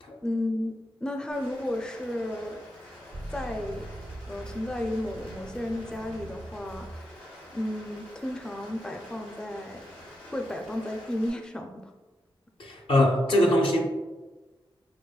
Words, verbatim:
嗯，那他如果是在呃存在于某某些人的家里的话，嗯，通常摆放在会摆放在地面上吗？呃，这个东西